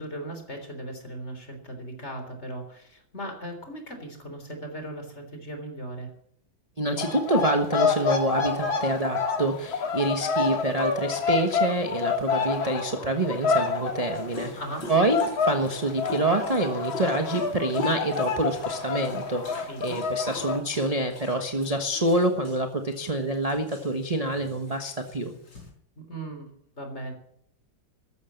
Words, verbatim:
Ridurre una specie deve essere una scelta delicata però, ma eh, come capiscono se è davvero la strategia migliore? Innanzitutto valutano se il nuovo habitat è adatto, i rischi per altre specie e la probabilità di sopravvivenza a lungo termine. Ah, Poi fanno studi pilota e monitoraggi prima e dopo lo spostamento e capito. questa soluzione però si usa solo quando la protezione dell'habitat originale non basta più. Mm, vabbè.